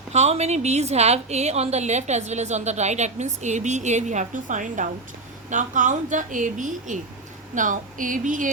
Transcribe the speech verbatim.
How many B's have A on the left as well as on the right? That means A, B, A we have to find out. Now count the A, B, A. Now A, B, A